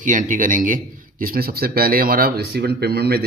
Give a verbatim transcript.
की एंट्री करेंगे, जिसमें सबसे पहले हमारा रिसीव एंड पेमेंट में